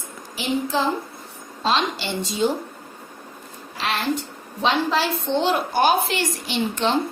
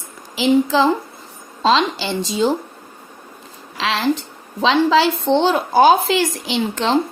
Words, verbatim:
income on N G O and one by four of his income